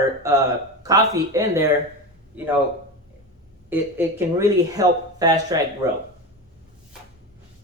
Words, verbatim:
uh, coffee in there, you know, it, it can really help fast track growth.